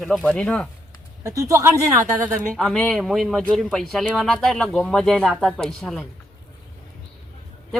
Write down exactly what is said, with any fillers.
પેલો ભરીને તું ચોખાન જઈને આવતા હતા તમે? અમે મોઈન મજૂરી પૈસા લેવાના હતા એટલે ગોમમાં જઈને આવતા પૈસા લઈને. તે